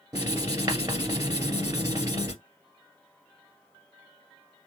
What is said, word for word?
(no speech)